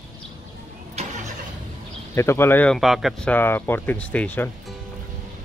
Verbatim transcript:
Ito pala yung packet sa fourteenth station.